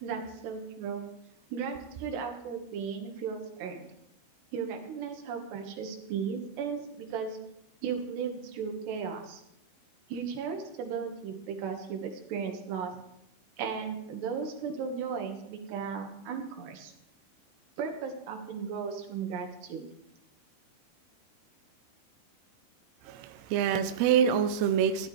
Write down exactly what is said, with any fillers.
That's so true. Gratitude after pain feels earned. You recognize how precious peace is because you've lived through chaos. You cherish stability because you've experienced loss, and those little joys become anchors. Purpose often grows from gratitude. Yes, pain also makes